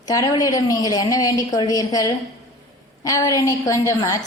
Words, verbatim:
கடவுளிடம் நீங்கள் என்ன வேண்டிக் கொள்வீர்கள்? அவர் என்னை கொஞ்சம்